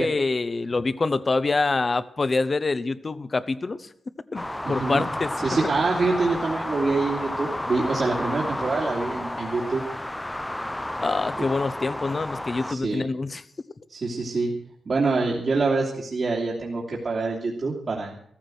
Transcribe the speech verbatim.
que lo vi cuando todavía podías ver el YouTube capítulos por partes. Sí, sí, ah, fíjate, yo también lo vi ahí en YouTube. Vi, o sea, la primera temporada la vi en, en YouTube. Ah, qué buenos tiempos, ¿no? Los que YouTube sí. no tiene anuncios. Sí, sí, sí. Bueno, yo la verdad es que sí, ya, ya tengo que pagar el YouTube para